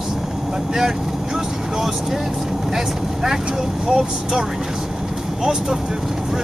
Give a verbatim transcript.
but they're using those caves as natural cold storages. Most of the